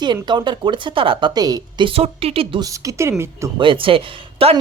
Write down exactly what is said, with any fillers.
Encounter করেছে তারা, তাতে তেষট্টিটি দুষ্কৃতীর মৃত্যু হয়েছে। তার